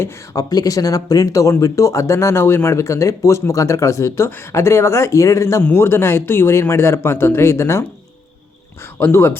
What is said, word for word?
ಅಪ್ಲಿಕೇಶನನ್ನು print ತೊಗೊಂಡ್ಬಿಟ್ಟು ಅದನ್ನು ನಾವು ಏನು ಮಾಡಬೇಕಂದ್ರೆ ಪೋಸ್ಟ್ ಮುಖಾಂತರ ಕಳಿಸೋದಿತ್ತು. ಆದರೆ ಇವಾಗ ಎರಡರಿಂದ ಮೂರು ದಿನ ಆಯಿತು ಇವರು ಏನು ಮಾಡಿದಾರಪ್ಪ ಅಂತಂದರೆ ಇದನ್ನು ಒಂದು ವೆಬ್ಸೈಟ್